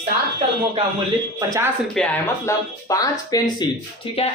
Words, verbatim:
सात कलमों का मूल्य पचास रुपया है, मतलब पांच पेंसिल, ठीक है।